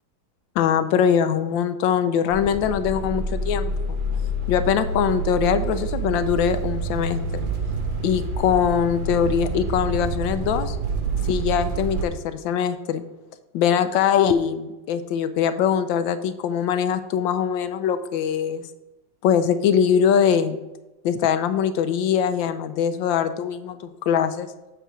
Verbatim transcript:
Ah, pero llevas un montón. Yo realmente no tengo mucho tiempo. Yo apenas con teoría del proceso apenas duré un semestre. Y con teoría y con obligaciones dos, sí, ya este es mi tercer semestre. Ven acá y este, yo quería preguntarte a ti cómo manejas tú más o menos lo que es pues ese equilibrio de, de estar en las monitorías y además de eso dar tú mismo tus clases.